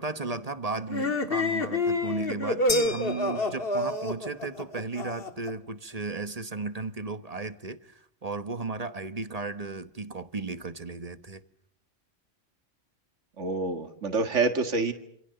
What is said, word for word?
पता चला था बाद में, काम हमारा खत्म होने के बाद। हम जब वहाँ पहुंचे थे तो पहली रात कुछ ऐसे संगठन के लोग आए थे और वो हमारा आईडी कार्ड की कॉपी लेकर चले गए थे। ओ मतलब है तो सही।